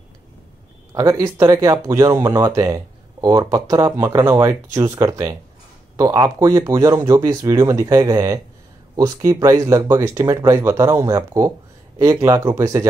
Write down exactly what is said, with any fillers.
अगर इस तरह के आप पूजा रूम बनवाते हैं और पत्थर आप मकराना वाइट चूज़ करते हैं तो आपको ये पूजा रूम जो भी इस वीडियो में दिखाए गए हैं उसकी प्राइस लगभग एस्टिमेट प्राइस बता रहा हूँ मैं आपको एक लाख रुपए से